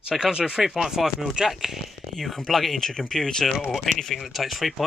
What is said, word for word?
So it comes with a three point five mil jack. You can plug it into your computer or anything that takes three point